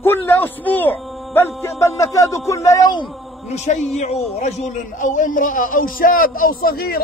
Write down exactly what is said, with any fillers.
كل أسبوع بل بل نكاد كل يوم نشيع رجل أو امرأة أو شاب أو صغير